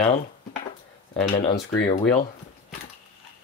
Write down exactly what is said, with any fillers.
down and then unscrew your wheel.